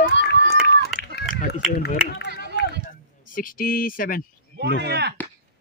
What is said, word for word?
thirty-seven भयो ल sixty-seven लो